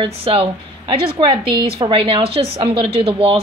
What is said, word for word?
So I just grabbed these for right now. It's just, I'm going to do the walls